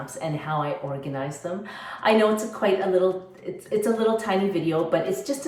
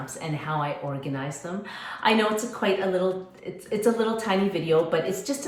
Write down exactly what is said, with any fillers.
and how I organize them. I know it's a quite a little, it's, it's a little tiny video, but it's just